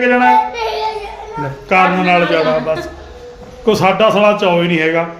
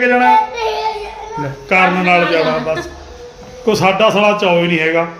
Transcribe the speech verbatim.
ਜਾਣਾ ਕਰਨ ਨਾਲ ਜਾਣਾ ਬਸ ਕੋ ਸਾਡਾ ਸਾਲਾ ਚਾਅ ਹੀ ਨਹੀਂ ਹੈਗਾ